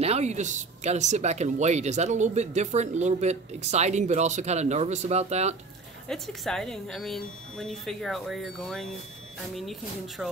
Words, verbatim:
Now you just got to sit back and wait. Is that a little bit different, a little bit exciting, but also kind of nervous about that? It's exciting. I mean, when you figure out where you're going, I mean, you can control